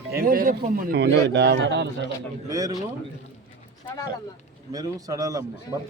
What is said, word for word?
మెరుగు మెరుగు సడాలమ్మ